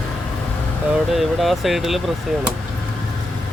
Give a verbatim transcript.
അവിടെ ഇവിടെ ആ സൈഡിൽ പ്രസ് ചെയ്യണം.